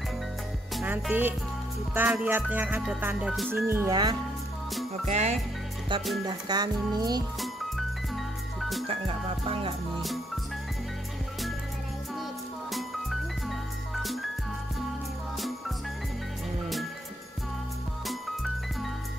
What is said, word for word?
Nanti kita lihat yang ada tanda di sini ya. Oke, kita pindahkan ini. Dibuka nggak apa-apa nggak nih?